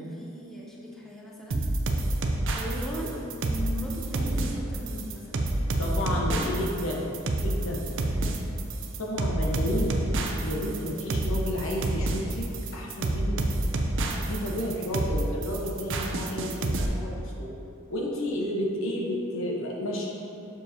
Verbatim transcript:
هي شريك حياه مثلا طبعا جدا جدا طبعا بدليل مفيش راجل عايز يشوفك احسن منك دي طبيعه الراجل الراجل ده عايز يبقى مبسوط وانتي اللي بت ايه بتمشي